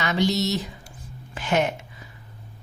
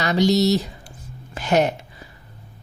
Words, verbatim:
Family है।